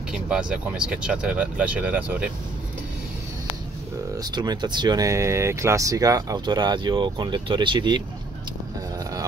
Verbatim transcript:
in base a come schiacciate l'acceleratore. Uh, strumentazione classica, autoradio con lettore C D, uh,